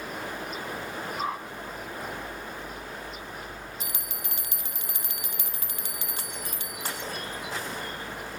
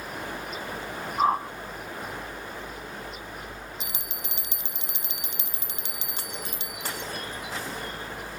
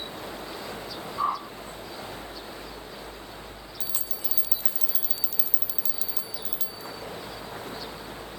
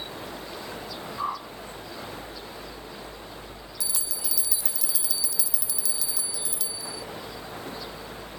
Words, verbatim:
(no speech)